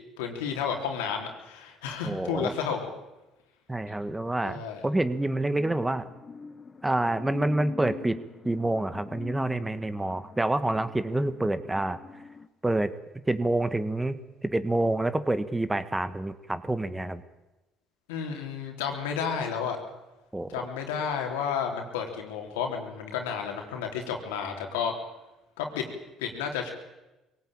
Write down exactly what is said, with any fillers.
พื้นที่เท่ากับห้องน้ำอ่ะพูดแล้วเศร้าใช่ครับแล้วว่าผมเห็นยิมมันเล็กๆแล้วผมว่าอ่ามันมันมันเปิดปิดกี่โมงอะครับอันนี้เล่าได้ไหมในมอแต่ว่าของรังสิตก็คือเปิดอ่าเปิดเจ็ดโมงถึงสิบเอ็ดโมงแล้วก็เปิดอีกทีบ่ายสามถึงสามทุ่มอย่างเงี้ยครับอืมจำไม่ได้แล้วอ่ะโอ้จำไม่ได้ว่ามันเปิดกี่โมงเพราะมันมันก็นานแล้วนะตั้งแต่ที่จบมาแต่ก็ก็ปิดปิดน่าจะ